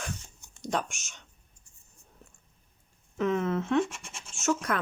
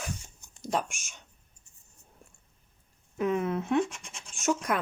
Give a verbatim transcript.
Dobrze. Mhm. Szukamy.